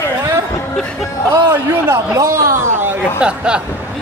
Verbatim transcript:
Oh, you una vlog!